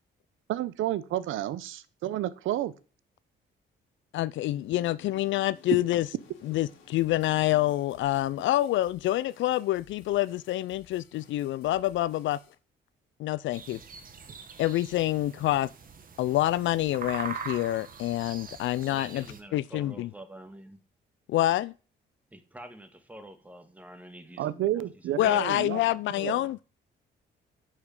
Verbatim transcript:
Don't join Clubhouse. Go in a club. Okay, you know, can we not do this this juvenile um oh well, join a club where people have the same interest as you and blah blah blah blah blah. No, thank you. Everything costs a lot of money around here and I'm not in a position to club, Eileen. What? He probably meant a photo club. There aren't any of these. I do. Yeah. Well, I have my own